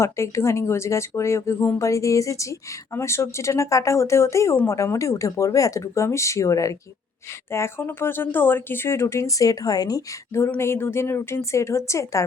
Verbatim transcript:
ঘরটা একটুখানি গোছগাছ করে ওকে ঘুম পাড়িয়ে দিয়ে এসেছি। আমার সবজিটা না কাটা হতে হতেই ও মোটামুটি উঠে পড়বে, এতটুকু আমি শিওর আর কি। তো এখনও পর্যন্ত ওর কিছুই রুটিন সেট হয়নি। ধরুন এই দুদিন রুটিন সেট হচ্ছে, তার